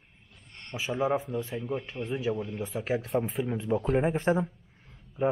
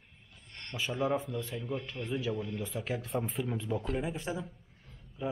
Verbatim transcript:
ما شاء الله رفتم لو سنجوت وزنجا ولم دوستا كيك فهم فيلم مزبا كلنا قفتهم